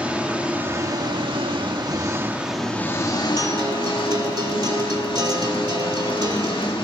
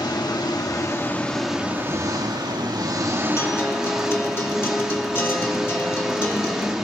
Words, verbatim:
(no speech)